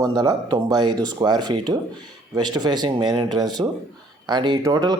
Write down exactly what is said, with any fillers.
వందల తొంభై ఐదు square feet, west facing main entrance. And ఈ టోటల్